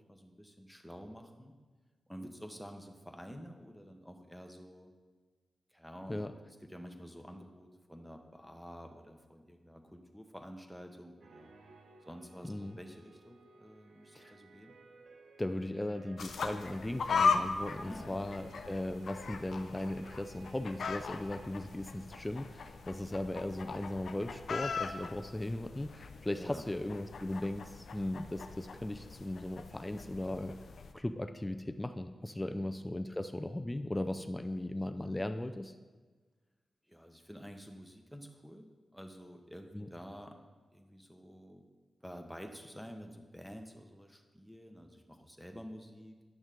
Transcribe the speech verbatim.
mal so 'n bisschen schlau machen. Und dann würdest du auch sagen, so Vereine oder dann auch eher so, keine Ahnung, Ja. es gibt ja manchmal so Angebote von 'ner Bar oder von irgend 'ner Kulturveranstaltung oder sonst was. In Mhm. welche Richtung, äh, müsste ich da so gehen? Da würde ich eher die die Frage mit 'ner Gegenfrage beantworten, und zwar, äh, was sind denn deine Interessen und Hobbys? Du hast ja gesagt, du gehst gehst ins Gym. Das ist ja aber eher so 'n einsamer Wolfssport, also da brauchst du ja jemanden. Vielleicht hast du Ja. ja irgendwas, wo du denkst: „Hm, das das könnte ich zu so 'ner Vereins oder Clubaktivität machen.“ Hast du da irgendwas so Interesse oder Hobby oder was du mal irgendwie immer mal lernen wolltest? Ja, also ich finde eigentlich so Musik ganz cool. Also irgendwie Mhm. da irgendwie so dabei zu sein, wenn so Bands oder so was spielen. Also ich mache auch selber Musik.